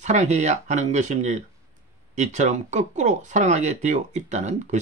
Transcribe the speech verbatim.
사랑해야 하는 것입니다. 이처럼 거꾸로 사랑하게 되어 있다는 것입니다.